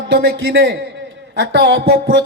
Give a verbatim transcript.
মাধ্যমে কিনে একটা অপপ্রচার